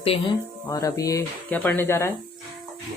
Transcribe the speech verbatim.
हैं। और अभी ये क्या पढ़ने जा रहा है?